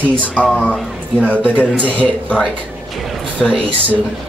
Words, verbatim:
These are, you know, they're going to hit like thirty soon.